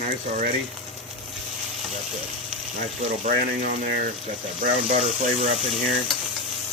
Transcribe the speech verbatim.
Nice already. Got the nice little browning on there. Got that brown butter flavor up in here.